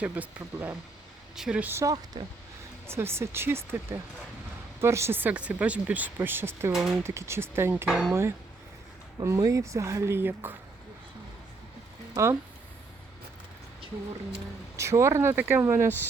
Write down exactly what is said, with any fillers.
ще без проблем. Через шахти це все чистити. Перші секції, бач, більш пощастило, вони такі чистенькі, а ми, а ми взагалі як... А? Чорне. Чорне таке в мене